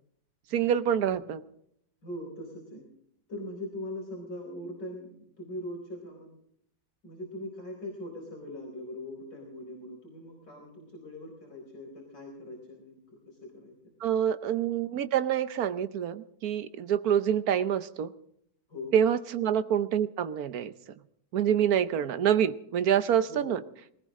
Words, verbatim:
Single पण राहतात. हो, तसंच आहे. तर म्हणजे तुम्हाला समजा ओव्हरटाईम तुम्ही रोजच्या कामात म्हणजे तुम्ही काय-काय छोट्या सवयी लागल्या बरं ओव्हरटाईम होऊ नये म्हणून? तुम्ही मग काम तुमचं वेळेवर करायचे का काय करायचे? नेमकं कसं करायचं? अ, अ, मी त्यांना एक सांगितलं, की जो क्लोजिंग टाईम असतो, हो. तेव्हाच मला कोणतंही काम नाही द्यायचं. म्हणजे मी नाही करणार. नवीन म्हणजे असं असतं ना,